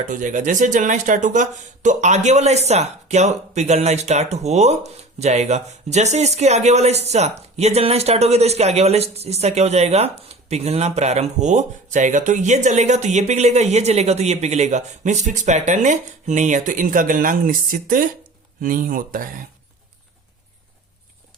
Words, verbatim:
हो जाएगा। जैसे जलना स्टार्ट होगा तो आगे वाला हिस्सा क्या पिघलना स्टार्ट हो जाएगा। जैसे इसके आगे वाला हिस्सा ये जलना स्टार्ट हो गया तो इसके आगे वाला हिस्सा क्या हो जाएगा, पिघलना प्रारंभ हो जाएगा। तो ये जलेगा तो ये पिघलेगा, ये जलेगा तो ये पिघलेगा, मींस फिक्स पैटर्न नहीं है, तो इनका गलनांक निश्चित नहीं होता है।